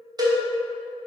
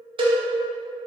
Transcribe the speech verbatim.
(no speech)